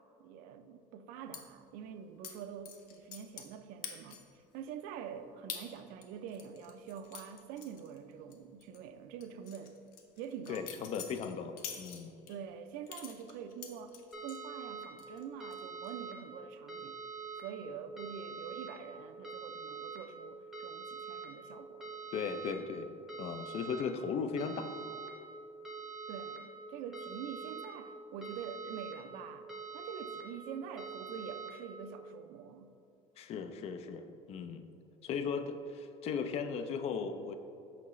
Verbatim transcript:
也不发达，因为你不是说都几十年前的片子吗？那现在很难想象一个电影要需要花三千多人这种群众演员，这个成本也挺高的。对，成本非常高。嗯。对，现在呢就可以通过动画呀、仿真呐、啊，就模拟很多的场景，所以估计比如一百人，他最后就能够做出这种几千人的效果。对对对，嗯，所以说这个投入非常大。对，这个几亿现在我觉得美元吧，那这个几亿现在投资也不是一个小数目。是是是，嗯，所以说这个片子最后我